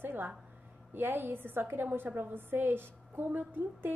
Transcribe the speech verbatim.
sei lá. E é isso, eu só queria mostrar pra vocês como eu tentei